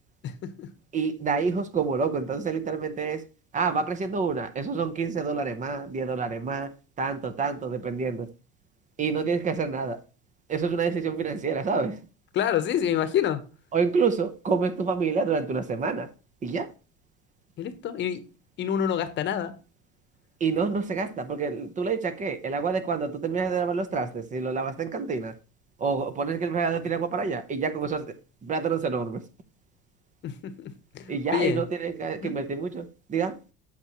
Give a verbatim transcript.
y da hijos como loco. Entonces, literalmente es, ah, va creciendo una, esos son quince dólares más, diez dólares más, tanto, tanto, dependiendo. Y no tienes que hacer nada. Eso es una decisión financiera, ¿sabes? Claro, sí, sí, me imagino. O incluso comes tu familia durante una semana y ya. Y listo. Y, y uno no gasta nada. Y no, no se gasta, porque tú le echas ¿qué? El agua de cuando tú terminas de lavar los trastes y lo lavaste en cantina. O pones que el fregadero tire agua para allá y ya con esos plátanos enormes. Y ya, y Oye, no tienes que que invertir mucho. Diga.